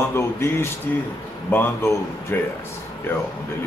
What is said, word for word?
Bundle Dist, Bundle J S, que é onde ele